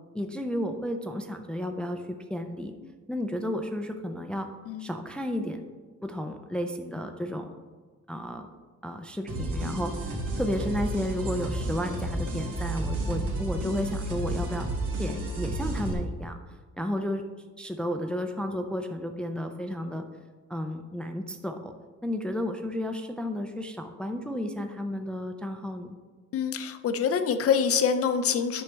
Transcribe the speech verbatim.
以至于我会总想着要不要去偏离。那你觉得我是不是可能要嗯。少看一点不同类型的这种呃呃视频，然后特别是那些如果有十万加的点赞，我我我就会想说我要不要也也像他们一样，然后就使得我的这个创作过程就变得非常的嗯难走。那你觉得我是不是要适当的去少关注一下他们的账号呢？嗯，我觉得你可以先弄清楚